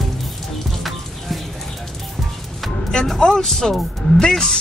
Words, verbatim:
And also, this